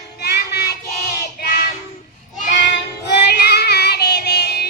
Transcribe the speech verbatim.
రామచేత్రం రంగుల హరివెల్లు